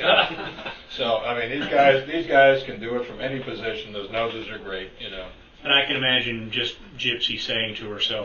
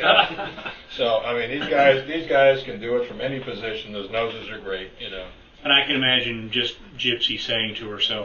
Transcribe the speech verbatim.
So I mean, these guys these guys can do it from any position. Those noses are great, you know. And I can imagine just Gypsy saying to herself,